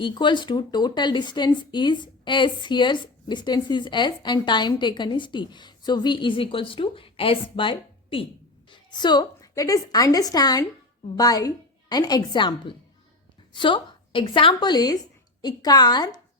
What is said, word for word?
equals to total distance is s, here distance is s and time taken is t. So v is equals to s by t. So let us understand by an example. So example is a car